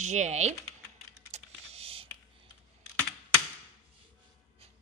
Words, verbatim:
J.